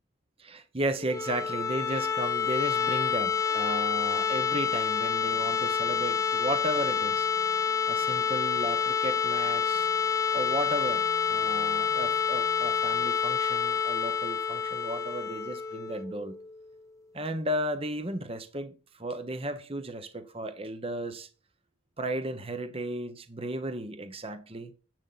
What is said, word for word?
Yes, exactly. They just come, they just bring that uh, every time when they want to celebrate whatever it is, a simple uh, cricket match or whatever, uh, a, a, a family function, a local function, whatever, they just bring that dole. And uh, they even respect for, they have huge respect for elders, pride in heritage, bravery, exactly.